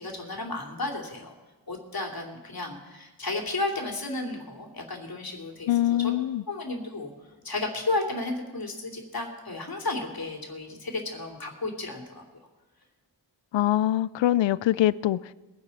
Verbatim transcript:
제가 전화를 하면 안 받으세요. 어디다가 그냥 자기가 필요할 때만 쓰는 거 약간 이런 식으로 돼 있어서 저희 음. 시부모님도 자기가 필요할 때만 핸드폰을 쓰지 딱 예 항상 이렇게 저희 세대처럼 갖고 있질 않더라고요. 아 그러네요. 그게 또